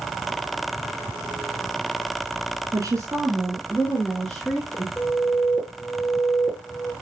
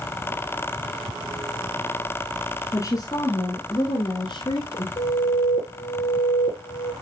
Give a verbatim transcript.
When she saw him, Little Nell shrieked and